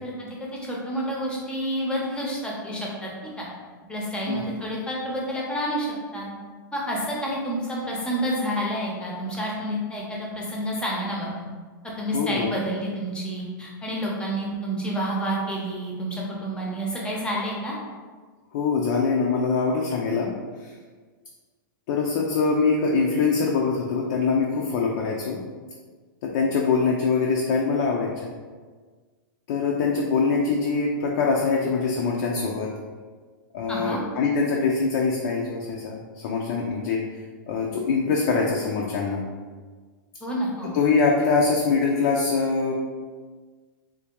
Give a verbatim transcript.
तर कधी-कधी छोट्या-मोठ्या गोष्टी बदलू शक शकतात नाही का? आपल्या स्टाईलमध्ये हं. थोडेफार बदल आपण आणू शकतात. मग असं काही तुमचा प्रसंग झालाय का? तुमच्या आठवणीतला एखादा प्रसंग सांगा ना मला. का तुम्ही हो, स्टाईल हो. बदलली तुमची आणि लोकांनी तुमची वाह-वाह केली, तुमच्या कुटुंबानी असं काही झालंय का? हो, झालंय ना. मला आवडेल सांगायला. तर असंच अ, मी एक इन्फ्लुएन्सर बघत होतो. त्यांना मी खूप फॉलो करायचो. तर त्यांच्या बोलण्याची वगैरे स्टाईल मला आवडायच्या. तर त्यांच्या बोलण्याची जी प्रकार असायचे म्हणजे समोरच्यांसोबत अ, हां, हां. आणि त्यांचा ड्रेसिंगचाही स्टाईल जो असायचा समोरच्या म्हणजे अ, जो इम्प्रेस करायचा समोरच्यांना. हो ना, तर हो. तोही आपला असाच मिडल क्लास अ